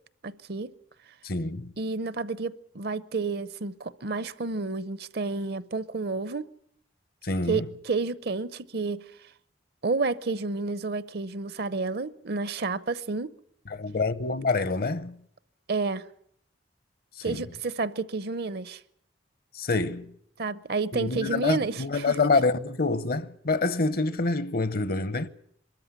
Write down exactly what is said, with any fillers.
aqui. Sim. E na padaria vai ter, assim, co- mais comum. A gente tem é, pão com ovo, que- Sim. queijo quente, que ou é queijo Minas ou é queijo mussarela, na chapa, assim. É um branco e um amarelo, né? É, queijo, Sim. você sabe o que é queijo Minas? Sei. Sabe? Aí tem Um queijo é mais, Minas? um é mais amarelo do que o outro, né? Mas, assim, tem diferença de cor entre os dois, não tem?